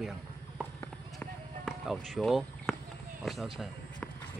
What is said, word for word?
样，好球，好小菜。